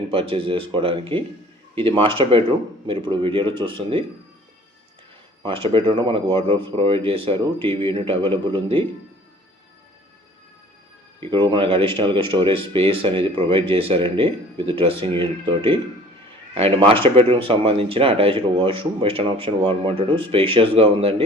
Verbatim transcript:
Purchase చేసుకోవడానికి. ఇది master bedroom, మీరు ఇప్పుడు వీడియోలో చూస్తుంది. మాస్టర్ బెడ్రూమ్లో మనకు వార్డ్రోబ్స్ ప్రొవైడ్ చేశారు. టీవీ యూనిట్ అవైలబుల్ ఉంది. ఇక్కడ మనకు అడిషనల్గా స్టోరేజ్ స్పేస్ అనేది ప్రొవైడ్ చేశారండి విత్ డ్రెస్సింగ్ యూనిట్ తోటి. అండ్ మాస్టర్ బెడ్రూమ్ సంబంధించిన attached washroom, western option wall mounted, స్పేషియస్గా ఉందండి.